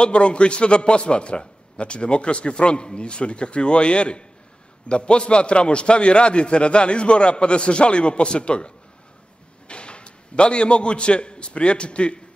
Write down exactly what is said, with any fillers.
odborom koji će to da posmatra, znači Demokratski front, nisu nikakvi voajeri, da posmatramo šta vi radite na dan izbora pa da se žalimo posle toga. Da li je moguće spriječiti